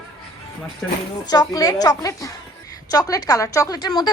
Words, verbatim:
chocolate chocolate chocolate colour, চকলেটের মধ্যে